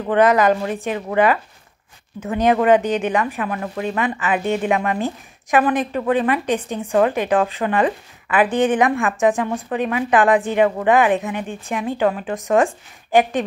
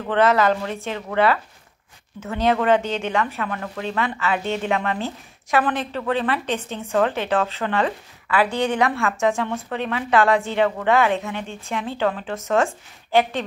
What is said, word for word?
গুঁড়া, লাল মরিচের গুঁড়া, ধনিয়া গুঁড়া দিয়ে দিলাম সামান্য পরিমাণ, আর দিয়ে দিলাম আমি সামান্য একটু পরিমাণ টেস্টিং সল্ট, এটা অপশনাল। আর দিয়ে দিলাম হাফ চা চামচ পরিমাণ টালা জিরা গুঁড়া, আর এখানে দিচ্ছি আমি টমেটো সস এক টেবিল